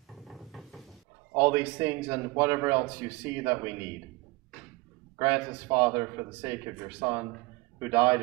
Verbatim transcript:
All these things and whatever else you see that we need, grant us, Father, for the sake of your Son, who died